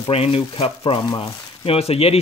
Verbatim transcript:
brand new cup from, uh, you know, it's a Yeti